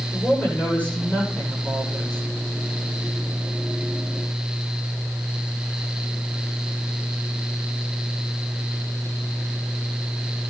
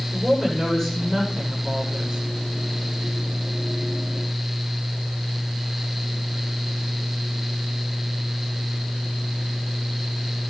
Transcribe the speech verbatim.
The woman noticed nothing of all this.